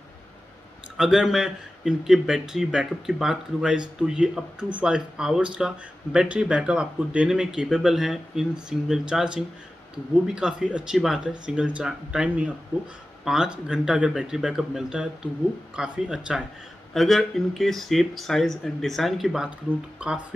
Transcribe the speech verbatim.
अगर मैं इनके बैटरी बैकअप की बात करूँ गाइस, तो ये अप टू फाइव आवर्स का बैटरी बैकअप आपको देने में केपेबल है इन सिंगल चार्जिंग, तो वो भी काफ़ी अच्छी बात है। सिंगल टाइम में आपको पाँच घंटा अगर बैटरी बैकअप मिलता है तो वो काफ़ी अच्छा है। अगर इनके शेप, साइज़ एंड डिज़ाइन की बात करूँ तो काफ़ी